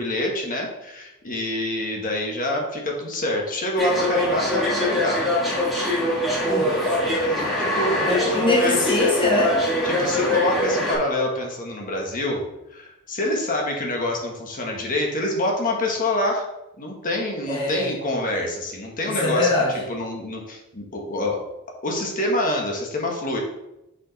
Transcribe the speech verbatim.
bilhete, né? E daí já fica tudo certo. Chegou lá, você coloca esse paralelo pensando no Brasil, se eles sabem que o negócio não funciona direito, eles botam uma pessoa lá. Não tem, não é. tem conversa, assim, não tem um Isso negócio é tipo, não, não, o, o sistema anda, o sistema flui.